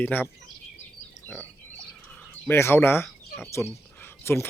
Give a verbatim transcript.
นะครับไม่ให้เขานะครับส่วนส่วน